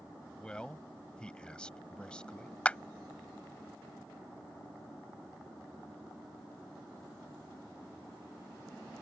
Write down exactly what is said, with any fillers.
"Well?" he asked brusquely.